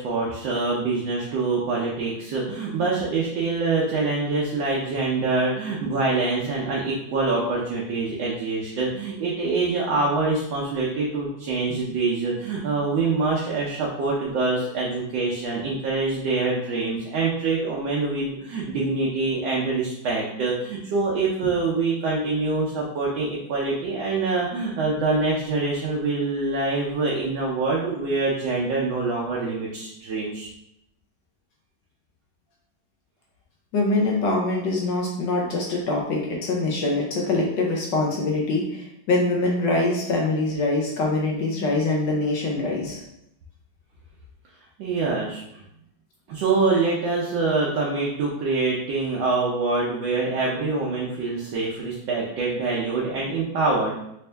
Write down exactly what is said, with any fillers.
sports, uh, business to politics, but still uh, challenges like gender, violence, and unequal opportunities exist. It is our responsibility to change these. Uh, we must uh, support girls' education, encourage their dreams, and treat women with dignity and respect. So, if uh, we continue supporting equality, and uh, uh, the next generation will live in a world where gender no longer limits dreams. Women empowerment is not, not just a topic, it's a mission, it's a collective responsibility. When women rise, families rise, communities rise, and the nation rise. Yes. So let us uh, commit to creating a world where every woman feels safe, respected, valued, and empowered.